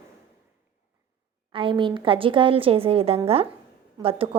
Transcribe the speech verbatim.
I mean కజ్జికాయలు చేసే విధంగా వత్తుకో